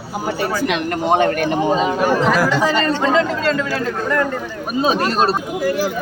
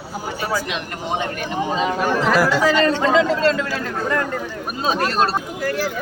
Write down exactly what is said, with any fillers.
മോളെവിടെ മോളെ ഒന്നും ഒതുങ്ങി കൊടുക്കും.